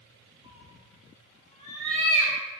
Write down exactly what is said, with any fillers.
(no speech)